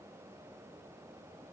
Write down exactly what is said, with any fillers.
(no speech)